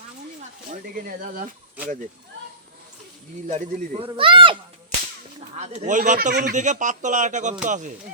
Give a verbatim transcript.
ওই গর্তগুলো দেখে পাততলা একটা গর্ত আছে।